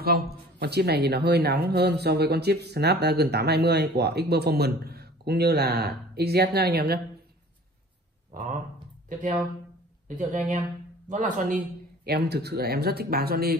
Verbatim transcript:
không. Con chip này thì nó hơi nóng hơn so với con chip Snapdragon tám hai mươi của X-Performance cũng như là ích dét nha anh em nhé. Đó, tiếp theo giới thiệu cho anh em đó là Sony. Em thực sự là em rất thích bán Sony.